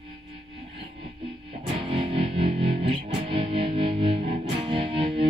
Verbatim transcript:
(no speech)